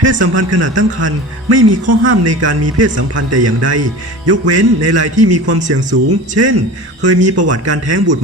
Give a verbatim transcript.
เพศสัมพันธ์ขณะตั้งครรภ์ไม่มีข้อห้ามในการมีเพศสัมพันธ์แต่อย่างใดยกเว้นในรายที่มีความเสี่ยงสูงเช่นเคยมีประวัติการแท้งบุตร